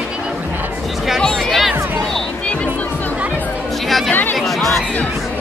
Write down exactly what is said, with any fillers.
She's catching oh, the that's cool. Davis looks so that is so she has everything she sees.